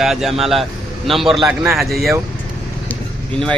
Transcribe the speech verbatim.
आज आम्हाला नंबर लागणार आहे येऊ इन्व्हाइट